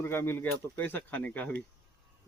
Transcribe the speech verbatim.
मुर्गा मिल गया तो कैसा खाने का अभी।